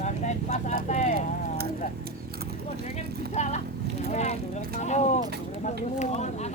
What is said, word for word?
Santai pas santai. Kok dia kan bisa lah. Eh, durek mamur, durek mamur.